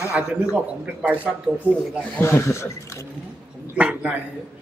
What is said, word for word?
อาจจะนึกว่าผมเป็นไบซันตัวผู้ก็ได้เพราะว่าผมผมอยู่ใน